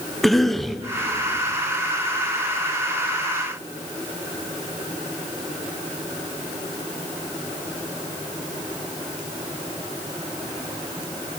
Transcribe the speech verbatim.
(no speech)